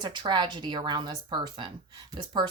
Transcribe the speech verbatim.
a tragedy around this person. This person